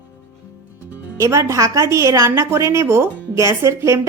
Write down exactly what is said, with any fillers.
এবার ঢাকা দিয়ে রান্না করে নেব। গ্যাসের ফ্লেমটা